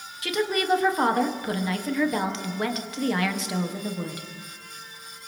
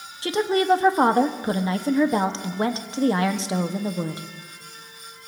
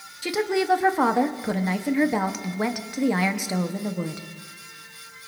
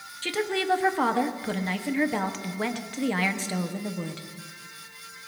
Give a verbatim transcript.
She took leave of her father, put a knife in her belt, and went to the iron stove in the wood.